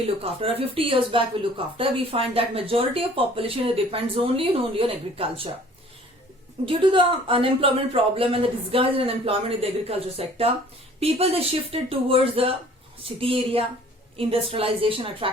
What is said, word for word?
look after, or fifty years back we look after, we find that majority of population depends only and only on agriculture. Due to the unemployment problem and the disguised unemployment in the agriculture sector, people they shifted towards the city area, industrialization attracted